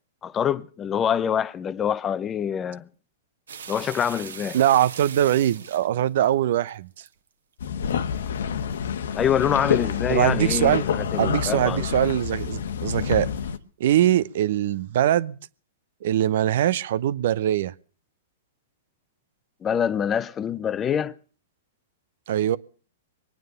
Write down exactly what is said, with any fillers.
عطارد اللي هو اي واحد ده اللي هو حواليه اللي هو شكله عامل ازاي؟ لا عطارد ده بعيد، عطارد ده اول واحد. ايوه لونه عامل ازاي يعني؟ هديك سؤال هديك سؤال هديك سؤال ذكاء. ايه البلد اللي ملهاش حدود بريه؟ بلد ملهاش حدود بريه؟ ايوه